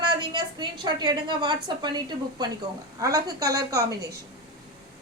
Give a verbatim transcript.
Screenshot எடுங்க, WhatsApp பண்ணிட்டு book பண்ணிக்கோங்க. அழகு கலர் காம்பினேஷன்.